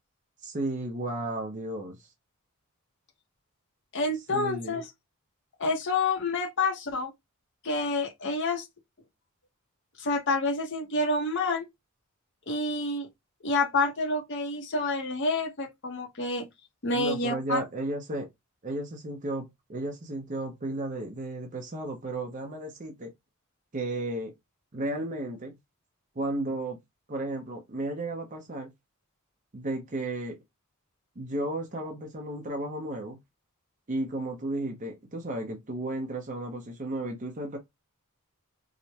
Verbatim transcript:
Sí, wow, Dios. Sí. Entonces, eso me pasó que ellas, o sea, tal vez se sintieron mal y, y aparte lo que hizo el jefe, como que me No, pero llevó a... ella, ella se, ella se sintió, ella se sintió pila de, de, de pesado, pero déjame decirte que realmente cuando, por ejemplo, me ha llegado a pasar de que yo estaba empezando un trabajo nuevo y como tú dijiste, tú sabes que tú entras a una posición nueva y tú estás